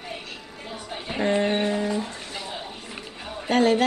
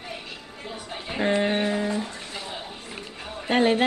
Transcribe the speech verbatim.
À, đây lấy